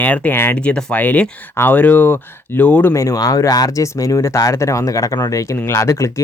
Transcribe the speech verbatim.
നേരത്തെ ആഡ് ചെയ്ത ഫയൽ ആ ഒരു ലോഡ് മെനു ആ ഒരു ആർ ജി എസ് മെനുവിൻ്റെ താഴെ തന്നെ വന്ന് കിടക്കണോണ്ടായിരിക്കും. നിങ്ങൾ അത് ക്ലിക്ക്